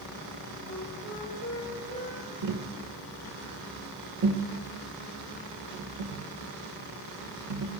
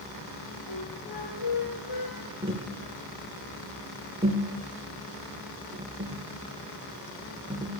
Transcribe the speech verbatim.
(no speech)